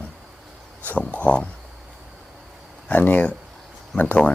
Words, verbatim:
ส่งของอันนี้มันตรง